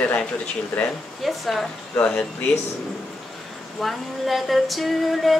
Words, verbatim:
Rhyme to the children? Yes, sir. Go ahead, please. One letter, two letters.